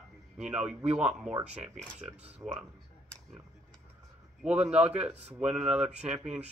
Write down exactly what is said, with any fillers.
You know, we want more championships. What? You know. Will the Nuggets win another championship?